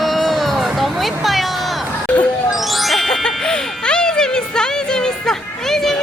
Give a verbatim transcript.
오, 너무 예뻐요. 아이 재밌어, 아이 재밌어, 아이 재밌어.